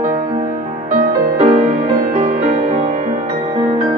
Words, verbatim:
(no speech)